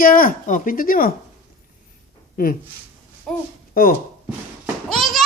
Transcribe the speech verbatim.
Ya. Oh, pintutin mo. Hmm. Oh.